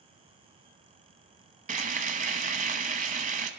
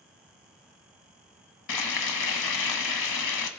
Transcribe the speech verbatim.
(no speech)